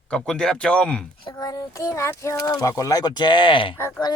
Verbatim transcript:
ขอบคุณที่รับชมขอบคุณที่รับชมฝากกดไลค์กดแชร์